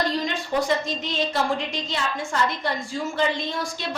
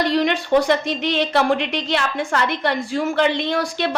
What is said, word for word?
units हो सकती थी एक कमोडिटी की आपने सारी कंज्यूम कर ली है, उसके